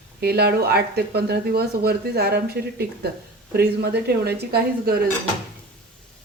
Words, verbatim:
हे लाडू आठ ते पंधरा दिवस वरतीच आरामशीर टिकतात, फ्रीजमध्ये ठेवण्याची काहीच गरज नाही.